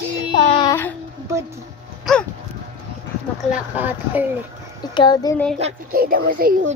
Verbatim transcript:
Ah, body. Bakla ka, Ikaw din eh. Nakikita mo sa YouTube.